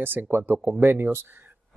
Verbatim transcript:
en cuanto a convenios